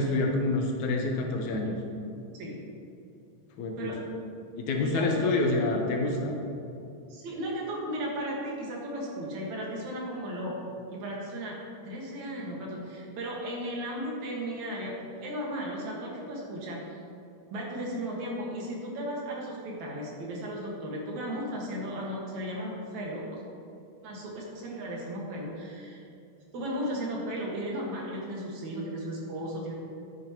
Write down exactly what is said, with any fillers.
estudiar como unos trece catorce años. Fue Pero, pucha. ¿Y te gusta el pero estudio? O sea, ¿te gusta? sí, no, que tú, mira, para ti quizás tú lo escuchas y para ti suena como loco y para ti suena trece años, catorce, pero en el ámbito, en mi área, es normal, o sea, todo el que tú escuchas va a tener ese mismo tiempo y si tú te vas a los hospitales y ves a los doctores, tú ves mucho haciendo, ah, no, se le llama fellow, una subespecialidad, le decimos fellow, tú ves mucho haciendo fellow y es normal, ellos tienen sus hijos, tienen su esposo, tienen